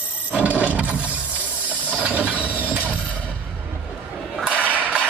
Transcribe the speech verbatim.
(no speech)